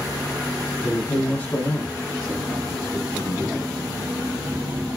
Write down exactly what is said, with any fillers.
Then we'll tell you what's going on.